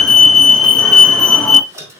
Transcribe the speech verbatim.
(no speech)